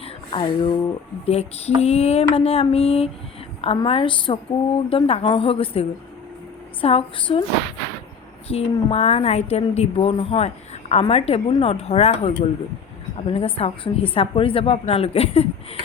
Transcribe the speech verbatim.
আৰু দেখিয়ে মানে আমি আমাৰ চকু একদম ডাঙৰ হৈ গৈছেগৈ। চাওকচোন কিমান আইটেম দিব নহয়, আমাৰ টেবুল নধৰা হৈ গ'লগৈ। আপোনালোকে চাওকচোন, হিচাপ কৰি যাব আপোনালোকে।